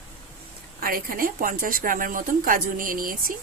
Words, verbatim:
আর এখানে পঞ্চাশ গ্রামের মতন কাজু নিয়ে নিয়েছি।